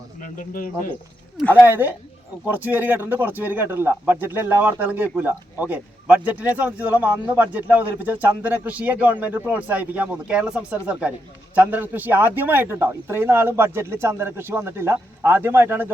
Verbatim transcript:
Okay, അതായത് കുറച്ച് പേര് കേട്ടിട്ടുണ്ട്, കുറച്ച് പേര് കേട്ടിട്ടില്ല. ബഡ്ജറ്റിൽ എല്ലാ വാർത്തകളും കേൾക്കൂല. ഓക്കെ, ബഡ്ജറ്റിനെ സംബന്ധിച്ചിടത്തോളം അന്ന് ബഡ്ജറ്റിൽ അവതരിപ്പിച്ച ചന്ദന കൃഷിയെ ഗവൺമെന്റ് പ്രോത്സാഹിപ്പിക്കാൻ പോകുന്നു. കേരള സംസ്ഥാന സർക്കാർ ചന്ദന കൃഷി ആദ്യമായിട്ടുണ്ടാവും. ഇത്രയും നാളും ബഡ്ജറ്റിൽ ചന്ദന കൃഷി വന്നിട്ടില്ല. ആദ്യമായിട്ടാണ്